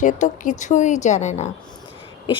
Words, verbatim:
সে তো কিছুই জানে না।